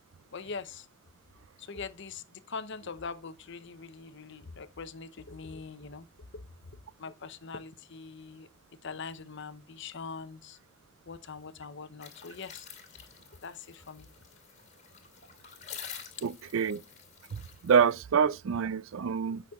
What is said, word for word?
But yes, so yeah, this the content of that book really, really, really like resonate with me. You know, my personality. It aligns with my ambitions. What and what and what not. So yes, that's it for me. Okay, that's that's nice. Um,